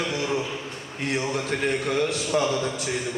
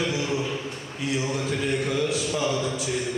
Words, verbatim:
ഈ യോഗത്തിലേക്ക് സ്വാഗതം ചെയ്തു.